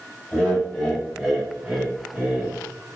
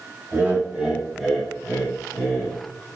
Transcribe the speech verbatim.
(no speech)